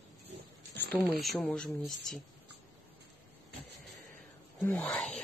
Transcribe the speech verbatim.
Что мы еще можем нести? Ой.